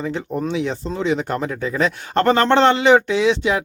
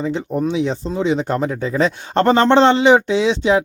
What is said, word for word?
െങ്കിൽ ഒന്ന് യെസ് എന്നൂടി ഒന്ന് കമൻറ്റ് ഇട്ടേക്കണേ. അപ്പോൾ നമ്മുടെ നല്ലൊരു ടേസ്റ്റ്